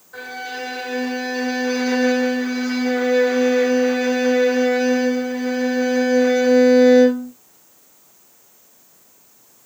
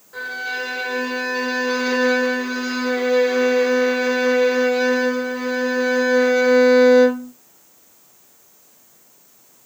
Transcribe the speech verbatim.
(no speech)